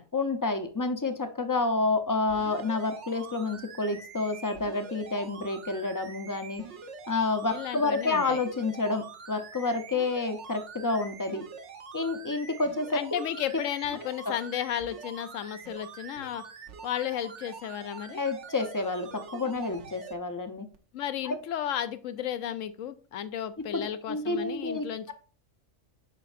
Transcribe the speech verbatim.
ఉంటాయి. మంచి చక్కగా ఆహ్, నా వర్క్ ప్లేస్‌లో మంచి కొలీగ్స్‌తో సరదాగా టీ టైమ్ బ్రేక్ ఎళ్ళడం గానీ, ఆహ్, వర్క్ ఇలాంటివన్నీ వరకే ఉంటాయి. ఆలోచించడం. వర్క్ వరకే కరెక్ట్‌గా ఉంటది. ఇన్ అంటే ఇంటికొచ్చేసరికి మీకెప్పుడైనా కొన్ని కష్టం. సందేహాలొచ్చినా, సమస్యలొచ్చినా వాళ్ళు హెల్ప్ చేసేవారా మరి? హెల్ప్ చేసేవాళ్ళు. తప్పకుండా హెల్ప్ చేసేవాళ్ళండి. మరి అయి ఇంట్లో అది కుదిరేదా మీకు? అంటే ఓ ఇప్పుడు పిల్లల కోసమని ఇంటిని ఇంట్లోంచి